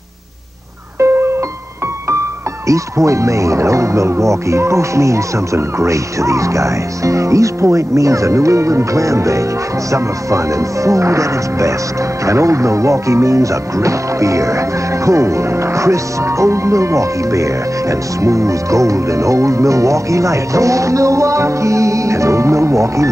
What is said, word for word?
East Point, Maine, and Old Milwaukee both mean something great to these guys. East Point means a New England clam bake, summer fun, and food at its best. And Old Milwaukee means a great beer. Cold, crisp Old Milwaukee beer, and smooth, golden Old Milwaukee Light. Old Milwaukee. And Old Milwaukee